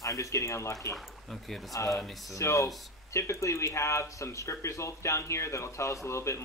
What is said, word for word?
I'm just getting unlucky. Okay, das war um, nicht so. So nice. Typically we have some script results down here that'll tell us a little bit